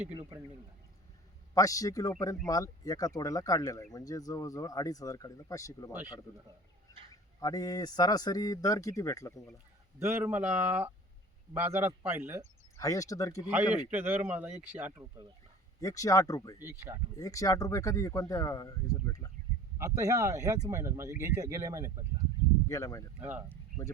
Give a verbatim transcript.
किलोपर्यंत निघाला. पाचशे किलोपर्यंत माल एका तोड्याला काढलेला आहे, म्हणजे जवळजवळ अडीच हजार काढलेला पाचशे किलो माल काढतो. आणि सरासरी दर किती भेटला तुम्हाला? दर मला बाजारात पाहिलं हायेस्ट दर किती? हायेस्ट दर मला एकशे आठ रुपये भेटला. एकशे आठ रुपये एकशे आठ रुपये एकशे आठ रुपये कधी कोणत्या ह्याच्यात भेटला? आता ह्या ह्याच महिन्यात माझ्या घ्यायच्या गेल्या महिन्यात भेटला. गेल्या महिन्यात हा. म्हणजे